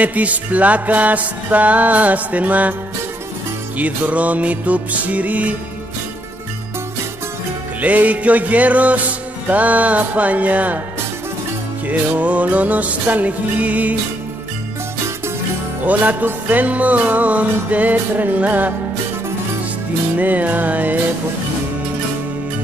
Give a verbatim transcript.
Με της πλάκας τα στενά κι οι δρόμοι του ψηρή, κλαίει κι ο γέρος τα παλιά και όλο νοσταλγεί. Όλα του φαίνονται τρελά στη νέα εποχή.